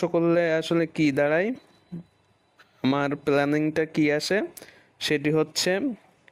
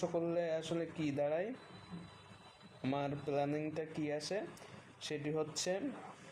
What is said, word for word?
করলে আসলে কি দাঁড়ায়, আমার প্ল্যানিংটা কি আসে সেটি হচ্ছে